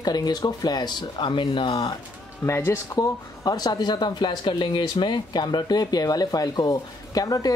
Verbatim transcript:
करेंगे इसको flash, I mean Magisk को, और साथ ही साथ हम फ्लैश कर लेंगे इसमें कैमरा टू एपीआई वाले फाइल को। Camera to